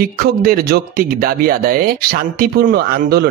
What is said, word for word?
শিক্ষকদের যৌক্তিক দাবি আদায়ে শান্তিপূর্ণ আন্দোলনে